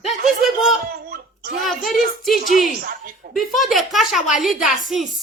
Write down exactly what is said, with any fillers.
These people, they are very stingy. Before they catch our leader since,